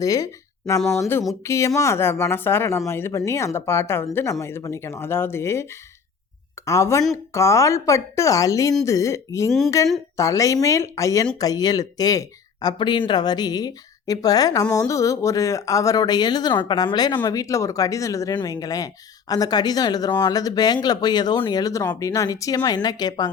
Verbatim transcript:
அது நம்ம வந்து முக்கியமாக அதை மனசார நம்ம இது பண்ணி அந்த பாட்டை வந்து நம்ம இது பண்ணிக்கணும். அதாவது அவன் கால்பட்டு அழிந்து இங்கன் தலைமேல் ஐயன் கையெழுத்தே அப்படின்ற வரி. இப்போ நம்ம வந்து ஒரு அவரோட எழுதுகிறோம். இப்போ நம்மளே நம்ம வீட்டில் ஒரு கடிதம் எழுதுறேன்னு வைங்களேன், அந்த கடிதம் எழுதுகிறோம் அல்லது பேங்க்கில் போய் ஏதோ ஒன்று எழுதுகிறோம் அப்படின்னா நிச்சயமாக என்ன கேட்பாங்க,